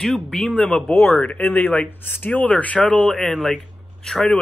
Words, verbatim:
do beam them aboard, and they like steal their shuttle and like try to